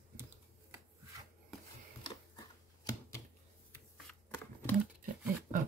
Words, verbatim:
Put it up